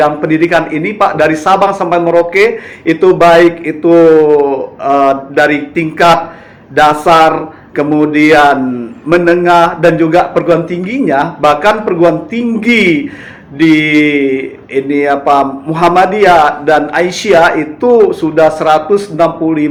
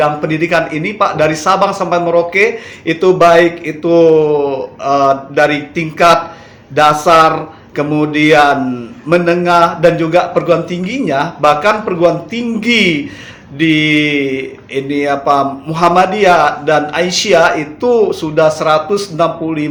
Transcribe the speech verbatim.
Yang pendidikan ini Pak dari Sabang sampai Merauke itu baik itu uh, dari tingkat dasar, kemudian menengah dan juga perguruan tingginya, bahkan perguruan tinggi di ini apa Muhammadiyah dan Aisyah itu sudah seratus enam puluh lima